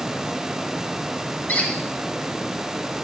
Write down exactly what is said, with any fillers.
(no speech)